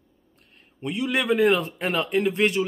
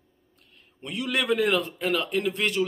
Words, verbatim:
When you living in a in an individual